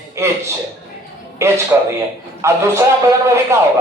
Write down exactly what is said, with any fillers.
H H कर दिए। अब दूसरा बटन में भी क्या होगा,